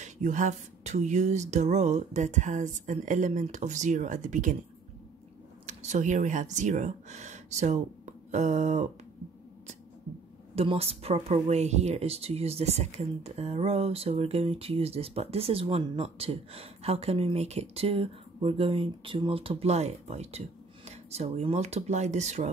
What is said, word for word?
you have to use the row that has an element of zero at the beginning. So here we have zero. So uh, the most proper way here is to use the second uh, row. So we're going to use this, but this is one, not two. How can we make it two? We're going to multiply it by two. So we multiply this row